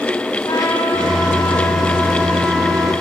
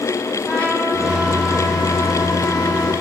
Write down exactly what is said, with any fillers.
(no speech)